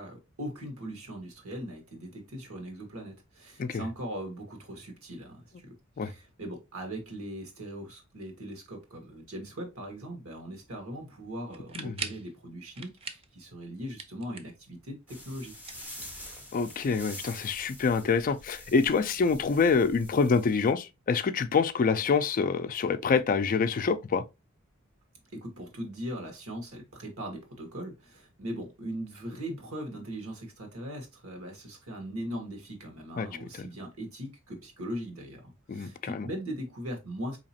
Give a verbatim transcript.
aucune pollution industrielle n'a été détectée sur une exoplanète. Okay. C'est encore euh, beaucoup trop subtil, hein, si tu veux. Ouais. Mais bon, avec les, stéréos, les télescopes comme James Webb, par exemple, ben, on espère vraiment pouvoir euh, repérer des produits chimiques qui seraient liés justement à une activité technologique. Ok, ouais, putain, c'est super intéressant. Et tu vois, si on trouvait euh, une preuve d'intelligence, est-ce que tu penses que la science euh, serait prête à gérer ce choc ou pas? Écoute, pour tout te dire, la science, elle prépare des protocoles. Mais bon, une vraie preuve d'intelligence extraterrestre, euh, bah, ce serait un énorme défi quand même, Ouais, hein, tu aussi m'étonnes. bien éthique que psychologique d'ailleurs. Mhm, Donc carrément. même des découvertes moins